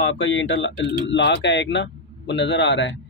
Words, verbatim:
आपका ये inter lock है एक ना, वो नज़र आ रहा है।